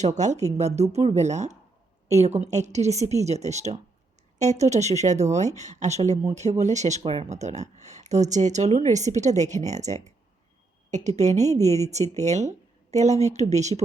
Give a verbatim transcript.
সকাল কিংবা দুপুরবেলা এরকম একটি রেসিপিই যথেষ্ট। এতটা সুস্বাদু হয় আসলে মুখে বলে শেষ করার মতো না। তো হচ্ছে চলুন রেসিপিটা দেখে নেওয়া যাক। একটি প্যানে দিয়ে দিচ্ছি তেল। তেল আমি একটু বেশি